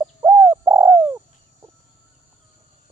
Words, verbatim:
(no speech)